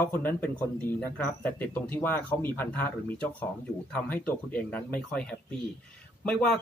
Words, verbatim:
เขาคนนั้นเป็นคนดีนะครับแต่ติดตรงที่ว่าเขามีพันธะหรือมีเจ้าของอยู่ทำให้ตัวคุณเองนั้นไม่ค่อยแฮปปี้ไม่ว่า